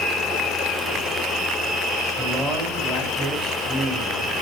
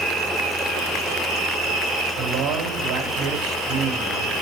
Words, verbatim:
The long black-haired stream